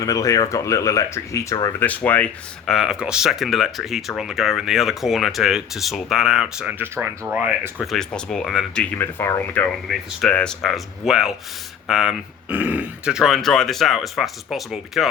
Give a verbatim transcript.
the middle here, I've got a little electric heater over this way. Uh, I've got a second electric heater on the go in the other corner to, to sort that out and just try and dry it as quickly as possible, and then a dehumidifier on the go underneath the stairs as well, um, to try and dry this out as fast as possible, because